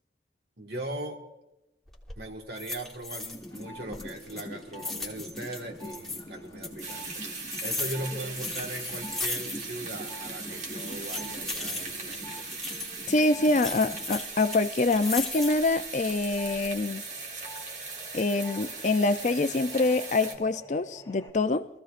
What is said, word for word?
Yo me gustaría probar mucho lo que es la gastronomía de ustedes y la comida picante. Eso yo lo puedo encontrar en cualquier ciudad a la que yo vaya allá en México. Sí, sí, a, a- a- a cualquiera. Más que nada, en, en- en las calles siempre hay puestos de todo.